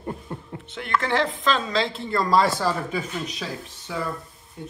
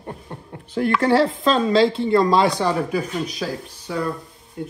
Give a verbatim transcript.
So you can have fun making your mice out of different shapes. So it